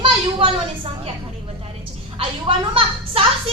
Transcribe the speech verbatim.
યુવાનોની સંખ્યા ઘણી વધારે છે. આ યુવાનોમાં સાહસિક